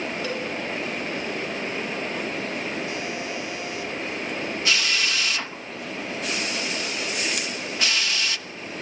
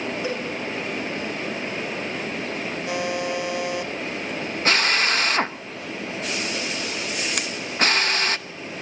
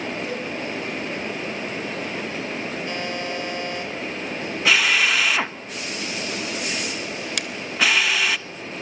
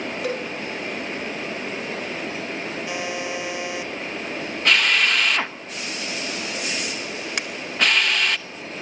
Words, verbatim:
(no speech)